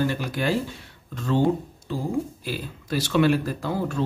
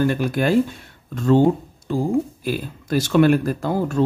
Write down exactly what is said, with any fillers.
निकल के आई root two ए। तो इसको मैं लिख देता हूँ